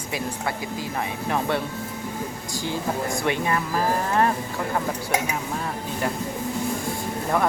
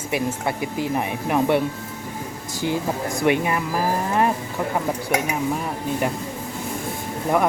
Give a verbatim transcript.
เป็นสปาเกตตี้หน่อยพี่น้องเบิงชีสแบบสวยงามมากเขาทำแบบสวยงามมากนี่จ้ะแล้วอ